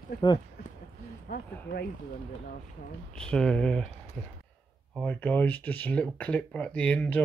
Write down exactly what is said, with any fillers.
That's the grazer under it last time. So, uh, hi guys, just a little clip at the end